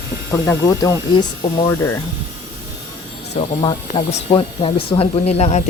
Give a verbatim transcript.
pag nagutom is umorder. So kung nagustuhan, nagustuhan po nilang ating